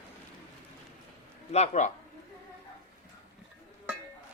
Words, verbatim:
ꯂꯥꯛꯄ꯭ꯔꯣ